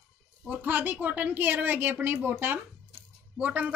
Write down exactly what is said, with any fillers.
और खादी कॉटन की रह गई अपनी बॉटम बॉटम